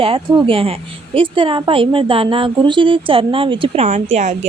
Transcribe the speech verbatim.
Death ਹੋ ਗਿਆ ਹੈ। ਇਸ ਤਰ੍ਹਾਂ ਭਾਈ ਮਰਦਾਨਾ ਗੁਰੂ ਜੀ ਦੇ ਚਰਨਾਂ ਵਿੱਚ ਪ੍ਰਾਣ ਤਿਆਗ ਗਿਆ।